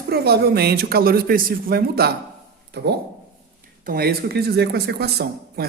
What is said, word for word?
provavelmente o calor específico vai mudar, tá bom? Então é isso que eu quis dizer com essa equação, com